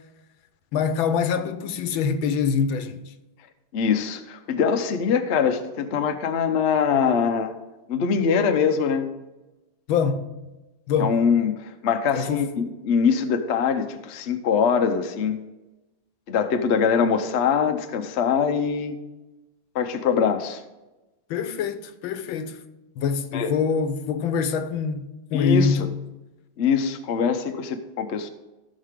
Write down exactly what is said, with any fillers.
marcar o mais rápido possível esse RPGzinho pra gente. Isso. O ideal seria, cara, a gente tentar marcar na, na- no Domingueira mesmo, né? Vamos, Que é vamos. um. Marcar Eu vou. assim, i- início de tarde, tipo cinco horas, assim. Que dá tempo da galera almoçar, descansar e partir pro abraço. Perfeito, perfeito. Vai- eu É, vou, vou conversar com, com ele, então. isso, isso. Conversa aí com esse com o pessoal